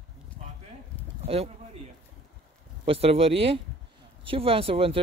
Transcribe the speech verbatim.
În spate, o străvărie. O străvărie? Ce voiam să vă întreb?